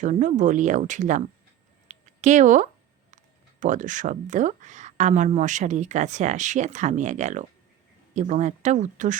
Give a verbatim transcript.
জন্য বলিয়া উঠিলাম, কে ও? পদশব্দ আমার মশারির কাছে আসিয়া থামিয়া গেল এবং একটা উত্তর